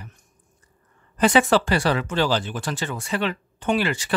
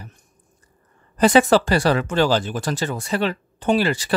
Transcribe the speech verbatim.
회색 서페서를 뿌려가지고 전체적으로 색을 통일을 시켜